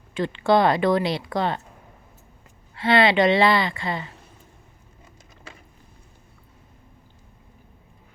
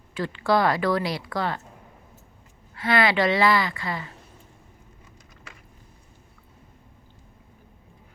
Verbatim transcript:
จุดก็โดเนทก็ห้าดอลลาร์ค่ะ